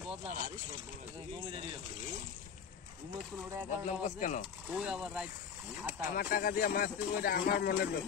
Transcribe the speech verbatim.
বদলা না আরে সব জমি দিয়ে উমে কোন ওটা একা লস কেন তুই আবার রাইট আমার টাকা দিয়ে মাছ তুই আমার মনের